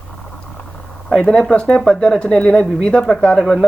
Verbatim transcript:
ಐದನೇ ಪ್ರಶ್ನೆ, ಪದ್ಯ ರಚನೆಯಲ್ಲಿನ ವಿವಿಧ ಪ್ರಕಾರಗಳನ್ನು